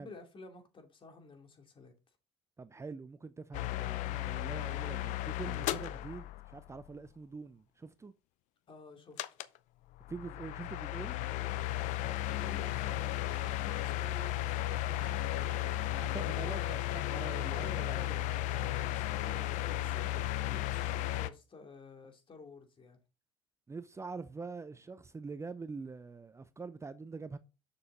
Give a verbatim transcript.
الافلام اكتر بصراحه من المسلسلات. طب حلو، ممكن تفهم اللي انا هقوله لك. في فيلم كده جديد مش عارف تعرفه ولا، اسمه دون، شفته؟ اه شفت. في جزئين، شفت الجزئين؟ طب خلاص ستار وورز يعني. نفسي اعرف بقى الشخص اللي جاب الافكار بتاع الدون ده جابها